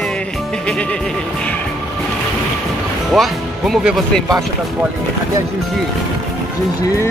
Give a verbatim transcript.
Ó, vamos ver você embaixo das bolinhas. Cadê a Gigi? Gigi.